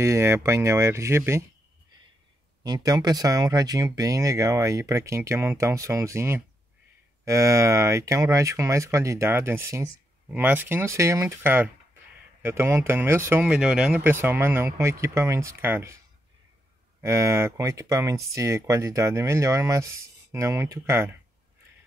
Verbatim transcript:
é painel R G B. Então, pessoal, é um radinho bem legal aí para quem quer montar um sonzinho uh, e quer um rádio com mais qualidade assim, mas que não seja muito caro. Eu estou montando meu som, melhorando, pessoal, mas não com equipamentos caros. Uh, com equipamentos de qualidade melhor, mas não muito caro.